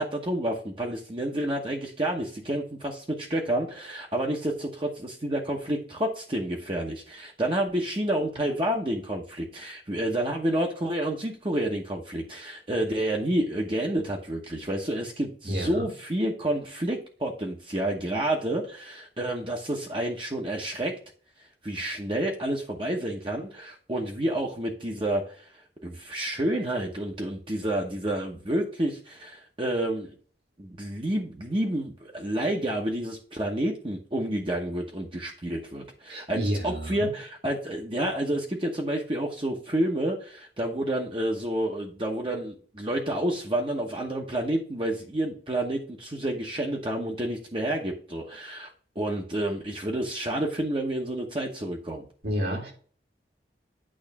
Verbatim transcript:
Atomwaffen. Palästinenserinnen hat eigentlich gar nichts. Sie kämpfen fast mit Stöckern. Aber nichtsdestotrotz ist dieser Konflikt trotzdem gefährlich. Dann haben wir China und Taiwan den Konflikt. Dann haben wir Nordkorea und Südkorea den Konflikt, der ja nie geendet hat wirklich. Weißt du, es gibt ja. so viel Konfliktpotenzial gerade, dass es einen schon erschreckt, wie schnell alles vorbei sein kann und wie auch mit dieser Schönheit und, und dieser, dieser wirklich ähm, lieb, lieben Leihgabe dieses Planeten umgegangen wird und gespielt wird. Als ja. ob wir, als, ja, also es gibt ja zum Beispiel auch so Filme, da wo dann äh, so, da wo dann Leute auswandern auf andere Planeten, weil sie ihren Planeten zu sehr geschändet haben und der nichts mehr hergibt. So. Und ähm, ich würde es schade finden, wenn wir in so eine Zeit zurückkommen. Ja,